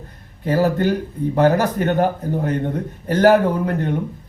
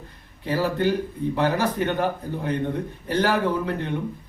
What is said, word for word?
കേരളത്തിൽ ഈ ഭരണസ്ഥിരത എന്ന് പറയുന്നത് എല്ലാ ഗവൺമെൻറ്റുകളും